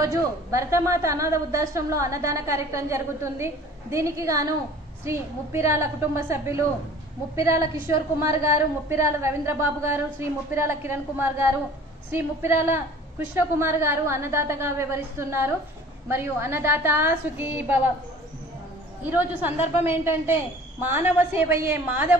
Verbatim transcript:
రోజు భరతమాత అనాథ వృద్ధాశ్రమంలో అన్నదాన కార్యక్రమం జరుగుతుంది. దీనికి గాను శ్రీ ముప్పిరాల కుటుంబ సభ్యులు ముప్పిరాల కిషోర్ కుమార్ గారు, ముప్పిరాల రవీంద్రబాబు గారు, శ్రీ ముప్పిరాల కిరణ్ కుమార్ గారు, శ్రీ ముప్పిరాల కృష్ణ కుమార్ గారు అన్నదాతగా వివరిస్తున్నారు. మరియు అన్నదాత సుఖీ భవ. ఈరోజు సందర్భం ఏంటంటే మానవ సేవయే మాధవ